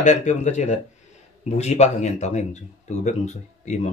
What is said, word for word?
ada pe mun ka chela buji pa ngen ta ngai mu tu be kung soi